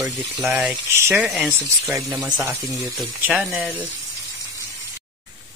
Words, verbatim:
forget like, share, and subscribe naman sa aking YouTube channel.